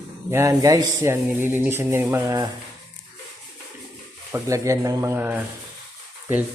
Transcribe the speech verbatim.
Yan guys, yan nililinisan niya yung mga paglagyan ng mga filter.